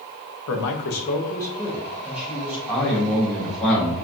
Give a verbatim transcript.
Her microscope was good, and she was... I am only the clown.